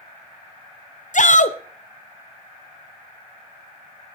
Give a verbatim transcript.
Go!